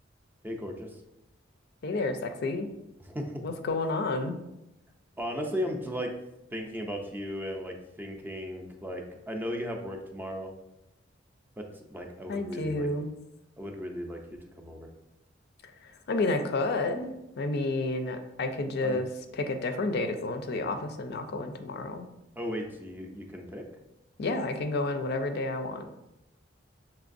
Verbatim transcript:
Hey, gorgeous. Hey there, sexy. What's going on? Honestly, I'm just, like thinking about you and like thinking like I know you have work tomorrow, but like I I would really like do. I would really like you to come over. I mean, I could. I mean, I could just pick a different day to go into the office and not go in tomorrow. Oh wait, so you you can pick? Yeah, I can go in whatever day I want.